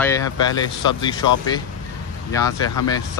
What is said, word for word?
आए हैं पहले सब्ज़ी शॉप पे, यहाँ से हमें